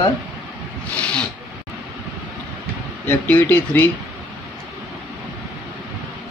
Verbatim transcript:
Activity three.